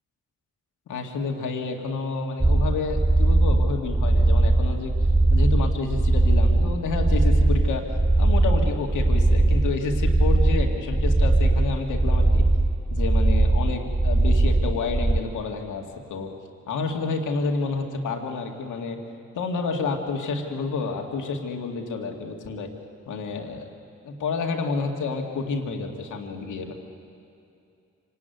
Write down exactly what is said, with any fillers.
আসলে ভাই এখনো মানে ওভাবে কি বলবো, ওভাবে বিল হয় না। যেমন এখনো যে যেহেতু মাত্র এসএসসিটা দিলাম, তো দেখা যাচ্ছে এসএসসি পরীক্ষা আহ, মোটামুটি ওকে হয়েছে, কিন্তু এসএসসির পর যে অ্যাডমিশন টেস্ট আছে এখানে আমি দেখলাম আর কি যে মানে অনেক আহ, বেশি একটা ওয়াইড অ্যাঙ্গেলে পড়ালেখা আছে। তো আমার আসলে ভাই কেন জানি মনে হচ্ছে পারবো না আর কি, মানে তেমন ভাবে আসলে আত্মবিশ্বাস কি বলবো, আত্মবিশ্বাস নেই বললেই চলে আর কি, বুঝছেন ভাই। মানে আহ, পড়ালেখাটা মনে হচ্ছে অনেক কঠিন হয়ে যাচ্ছে সামনের দিকে এবার।